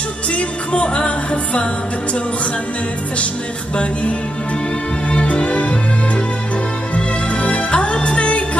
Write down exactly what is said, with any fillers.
פשוטים כמו אהבה בתוך הנפש נחבאים